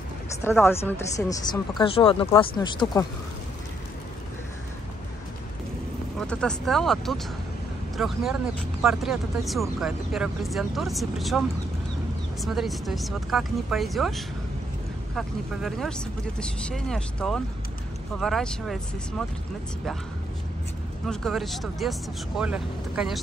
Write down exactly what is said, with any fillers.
Страдала землетрясение. Сейчас вам покажу одну классную штуку. Вот эта стела, тут трехмерный портрет Ататюрка. Это первый президент Турции. Причем, смотрите, то есть вот как ни пойдешь, как ни повернешься, будет ощущение, что он поворачивается и смотрит на тебя. Муж говорит, что в детстве, в школе, это, конечно,